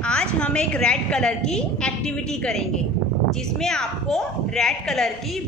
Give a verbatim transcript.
आज हम एक रेड कलर की एक्टिविटी करेंगे जिसमें आपको रेड कलर की